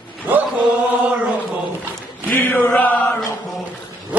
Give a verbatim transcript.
Roko, Roko, Hira, Roko.